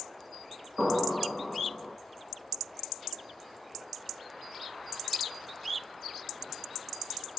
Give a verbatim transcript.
(no speech)